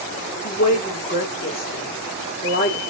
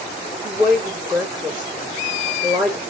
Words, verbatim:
way with breakfast. I like it.